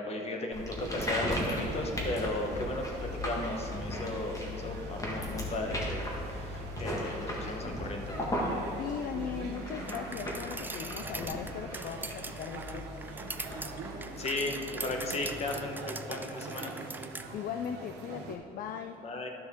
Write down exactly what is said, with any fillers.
Oye, fíjate que me toca casar a los perritos, pero qué bueno que platicamos, me hizo, me hizo muy padre que lo pusimos en corriente. Sí, Daniel, muchas gracias. Sí, para que sí, te hacen el fin de semana. Igualmente, cuídate, bye. Bye.